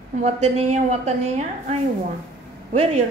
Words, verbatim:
Watania, Watania, Iowa. Where you